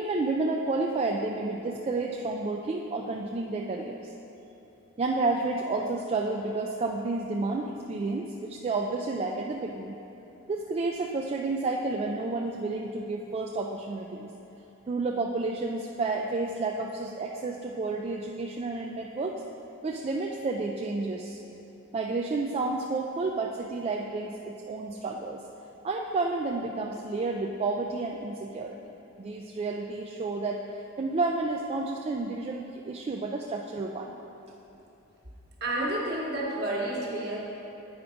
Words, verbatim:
When women are qualified, they may be discouraged from working or continuing their careers. Young graduates also struggle because companies demand experience, which they obviously lack at the beginning. This creates a frustrating cycle where no one is willing to give first opportunities. Rural populations fa- face lack of sus- access to quality education and networks, which limits their day changes. Migration sounds hopeful, but city life brings its own struggles. Unemployment then becomes layered with poverty and insecurity. These realities show that employment is not just an individual issue but a structural one. Another thing that worries me